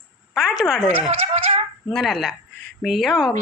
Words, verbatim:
പാട്ട് പാട്. ഇങ്ങനല്ല മിയോ